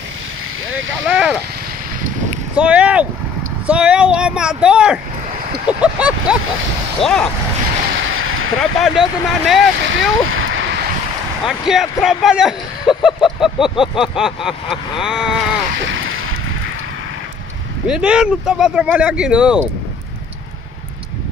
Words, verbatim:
E aí, galera? Sou eu! Sou eu, o amador! Ó, trabalhando na neve, viu? Aqui é trabalhando. Menino, não tava trabalhando aqui não.